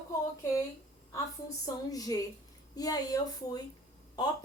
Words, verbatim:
coloquei a função G. E aí eu fui